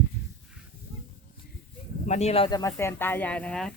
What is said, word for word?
วันนี้เราจะมาแซนตายายนะคะ